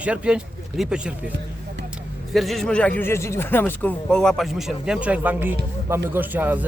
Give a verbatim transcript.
Sierpień, lipiec, sierpień. Stwierdziliśmy, że jak już jeździliśmy na mysku, połapaliśmy się w Niemczech, w Anglii, mamy gościa z